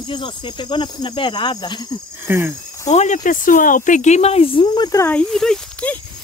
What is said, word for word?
Diz você, pegou na, na beirada. Hum. Olha, pessoal, peguei mais uma traíra aqui.